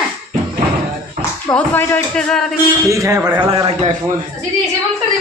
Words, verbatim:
बहुत white white कर रहा है। ठीक है, बढ़िया लग रहा है क्या फोन।